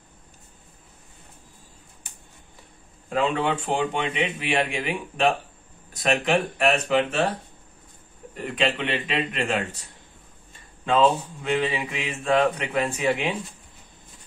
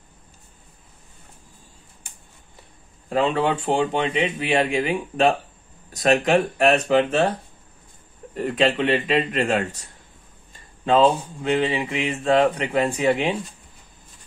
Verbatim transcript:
round about four point eight, we are giving the circle as per the calculated results. Now we will increase the frequency again.